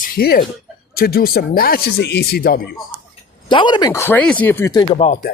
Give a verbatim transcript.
volunteered to do some matches at E C W. That would have been crazy if you think about that.